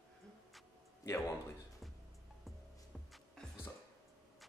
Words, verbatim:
Yeah, one please. What's up?